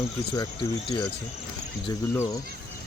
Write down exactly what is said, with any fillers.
কিছু অ্যাক্টিভিটি আছে যেগুলো